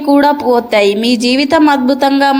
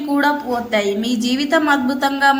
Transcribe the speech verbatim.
కూడా పోతాయి. మీ జీవితం అద్భుతంగా